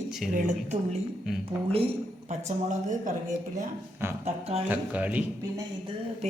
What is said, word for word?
വെളുത്തുള്ളി, പുളി, പച്ചമുളക്, കറിവേപ്പില, തക്കാളി തക്കാളി പിന്നെ ഇത്